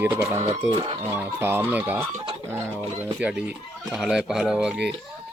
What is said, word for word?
ඊට පටන් ගත්ත ෆාම් එක වල වෙනති අඩි පහළොව පහළොව වගේ